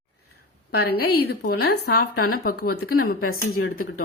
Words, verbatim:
பாருங்க, இது போல சாஃப்டான பக்குவத்துக்கு நம்ம பிசைஞ்சு எடுத்துக்கிட்டோம்.